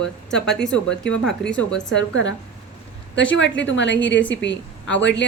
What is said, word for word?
चपातीसोबत किंवा भाकरीसोबत सर्व करा. कशी वाटली तुम्हाला ही रेसिपी? आवडली